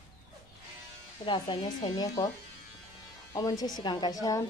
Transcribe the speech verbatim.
rasanya saya kok omon sih sigang kaisa